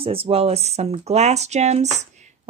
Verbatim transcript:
as well as some glass gems.